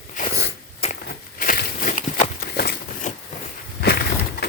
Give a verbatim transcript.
(no speech)